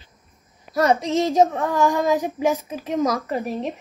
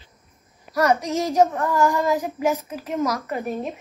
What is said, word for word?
हाँ, तो ये जब आ, हम ऐसे प्लस करके मार्क कर देंगे